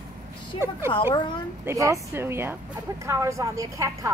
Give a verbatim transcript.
Does she have a collar on? Does they yes. both do, yeah. I put collars on. They're cat collars.